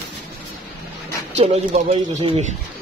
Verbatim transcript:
चलो जी बाबा जी तुसीं भी